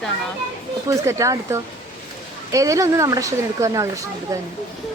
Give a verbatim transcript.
പൂസ്കറ്റാ എടുത്തോ. ഏതെങ്കിലും ഒന്ന് നമ്മുടെ ഇഷ്ടത്തിന് എടുക്കുക, തന്നെ അവളുടെ ഇഷ്ടത്തിന് എടുക്കുക തന്നെ.